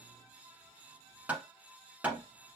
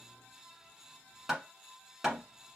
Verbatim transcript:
(no speech)